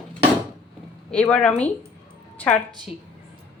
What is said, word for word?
এবার আমি ছাড়ছি।